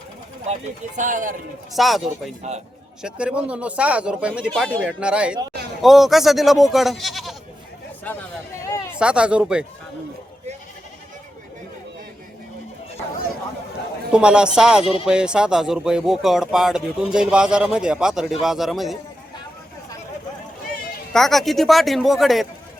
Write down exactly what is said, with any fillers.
सहा हजार रुपये शेतकरी बंधूंनो सहा हजार रुपये मध्ये पाठी भेटणार आहेत। ओ कसा दिला बोकड? सात हजार रुपये तुम्हाला सहा हजार रुपये सात हजार रुपये बोकड पाड भेटून जाईल बाजारामध्ये, पाथर्डी बाजारामध्ये। काका किती पाठीन बोकड आहेत?